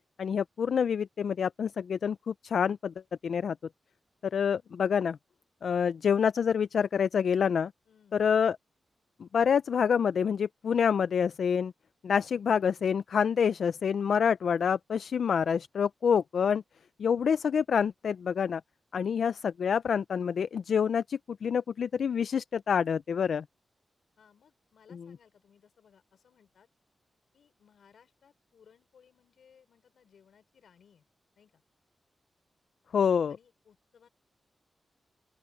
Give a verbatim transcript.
आणि ह्या पूर्ण विविधतेमध्ये आपण सगळेजण खूप छान पद्धतीने राहतो. तर अ, बघा ना, अ, जेवणाचा जर विचार करायचा गेला ना, हं. तर अ, बऱ्याच भागामध्ये म्हणजे पुण्यामध्ये असेल, नाशिक भाग असेल, खानदेश असेल, मराठवाडा, पश्चिम महाराष्ट्र, कोकण एवढे सगळे प्रांत आहेत बघा ना आणि ह्या सगळ्या प्रांतांमध्ये जेवणाची कुठली ना कुठली तरी विशिष्टता आढळते बरं. हां, मग मला हं. सांगाल का तुम्ही जसं बघा असं म्हणतात, की महाराष्ट्रात पुरणपोळी म्हणजे म्हणतात ना जेवणाची राणी आहे, नाही का? हो. आणि उत्सवात